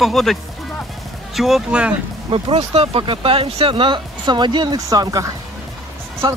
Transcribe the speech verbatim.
Погода теплая. Мы просто покатаемся на самодельных санках.